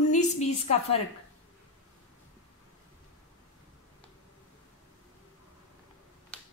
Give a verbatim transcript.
उन्नीस बीस का फर्क,